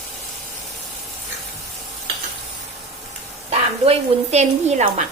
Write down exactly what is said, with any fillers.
ตามด้วยวุ้นเส้นที่เราหมัก